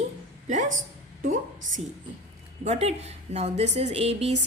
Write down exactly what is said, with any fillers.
plus two C E. Got it? Now this is A B C.